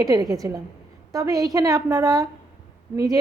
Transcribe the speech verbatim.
কেটে রেখেছিলাম। তবে এইখানে আপনারা নিজে